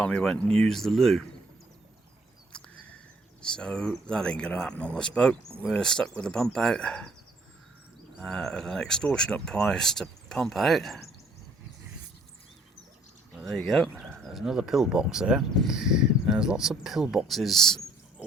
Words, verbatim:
We went and used the loo, so that ain't going to happen on this boat. We're stuck with the pump out uh, at an extortionate price to pump out. Well, there you go, there's another pillbox there. There's lots of pillboxes